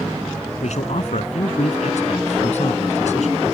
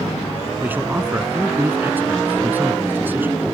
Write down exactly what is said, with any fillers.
We shall offer a few brief extracts from some of these decisions.